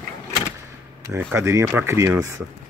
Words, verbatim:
É, cadeirinha para criança.